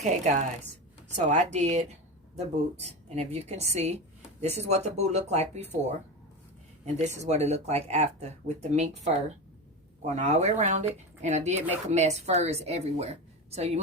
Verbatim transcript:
Okay, guys, so I did the boots, and if you can see, this is what the boot looked like before, and this is what it looked like after with the mink fur going all the way around it. And I did make a mess, fur is everywhere, so you